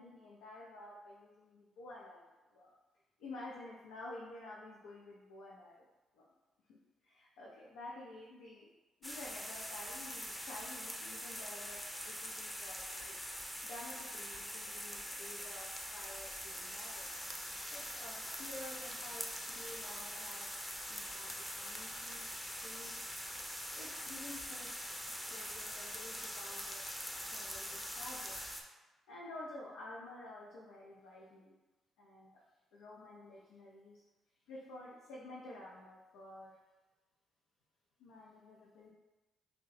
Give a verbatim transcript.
the entire route by using the bow and arrow. Wow. Imagine if now Indian Army is going with bow and arrow. Wow. Okay, back again. The even at that time, the Chinese even developed defeating strategies dramatically to the rate of fire to the model. So, uh, here we have three long attacks in the community. It's even sense to the ability to counter the target. And also, armor also varied widely, and Roman legionaries preferred segmented armor for maneuverability.